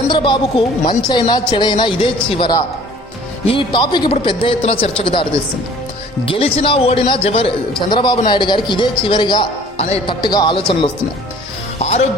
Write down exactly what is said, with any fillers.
చంద్రబాబుకు మంచైనా చెడైనా ఇదే చివర. ఈ టాపిక్ ఇప్పుడు పెద్ద ఎత్తున చర్చకు దారితీస్తుంది. గెలిచినా ఓడినా జవర్ చంద్రబాబు నాయుడు గారికి ఇదే చివరిగా అనే తట్టుగా ఆలోచనలు వస్తున్నాయి. ఆరోగ్య